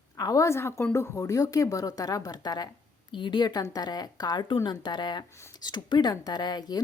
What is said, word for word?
ಆವಾಜ್ ಹಾಕ್ಕೊಂಡು ಹೊಡೆಯೋಕ್ಕೆ ಬರೋ ಥರ ಬರ್ತಾರೆ. ಇಡಿಯಟ್ ಅಂತಾರೆ, ಕಾರ್ಟೂನ್ ಅಂತಾರೆ, ಸ್ಟುಪಿಡ್ ಅಂತಾರೆ, ಏನು